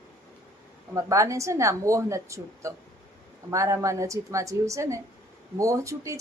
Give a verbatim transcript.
અમારા બાને છે ને આ મોહ નથી છૂટતો. મારામાં નજીકમાં જીવ છે ને, મોહ છૂટી